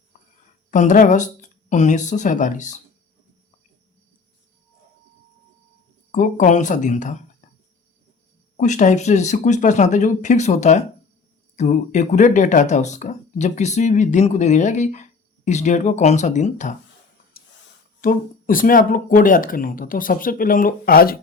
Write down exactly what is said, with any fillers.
पंद्रह अगस्त उन्नीस सौ सैंतालीस को कौन सा दिन था? कुछ टाइप से जैसे कुछ प्रश्न आते हैं जो फिक्स होता है तो एक्यूरेट डेट आता है उसका, जब किसी भी दिन को दे दिया जाए कि इस डेट को कौन सा दिन था, तो इसमें आप लोग कोड याद करना होता है। तो सबसे पहले हम लोग आज